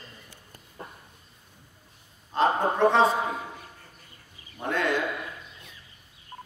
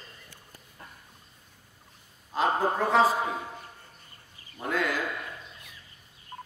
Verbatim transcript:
আত্মপ্রকাশ কি মানে